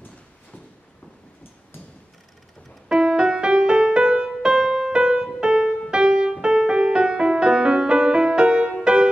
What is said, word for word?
(no speech)